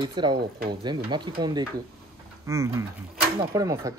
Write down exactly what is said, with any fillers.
いつらをこう全部巻き込んでいく。うんうんうん。まあこれもさっき